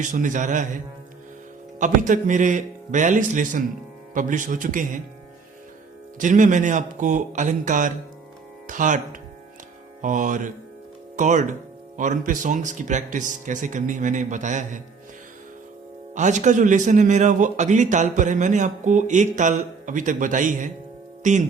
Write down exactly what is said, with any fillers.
होने जा रहा है। अभी तक मेरे बयालीस लेसन पब्लिश हो चुके हैं, जिनमें मैंने आपको अलंकार, थाट और कॉर्ड और उन पे सॉन्ग्स की प्रैक्टिस कैसे करनी है मैंने बताया है। आज का जो लेसन है मेरा वो अगली ताल पर है। मैंने आपको एक ताल अभी तक बताई है, तीन